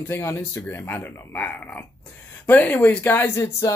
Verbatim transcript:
thing on Instagram. I don't know. I don't know. But anyways, guys, it's... Uh,